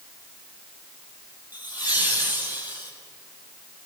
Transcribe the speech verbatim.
(no speech)